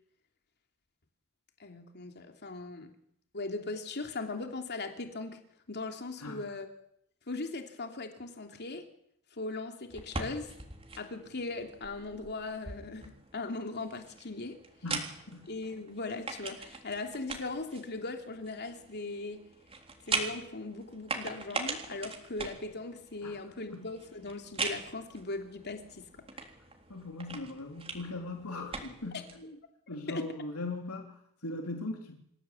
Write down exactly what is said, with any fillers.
Heu, comment dire? Enfin, ouais, de posture, ça me fait un peu penser à la pétanque, dans le sens où, Ah! heu, faut juste être enfin, faut être concentré, faut lancer quelque chose, à peu près à un endroit, heu, à un endroit en particulier et voilà, tu vois? À la seule différence, c'est que le golf, en général, c'est des c'est des gens qui font beaucoup, beaucoup d'argent, alors que la pétanque, c'est un peu les bofs dans le sud de la France qui boivent du pastis, quoi. Ah, pour moi, ça n'a vraiment aucun rapport. Genre vraiment pas. C'est la pétanque, tu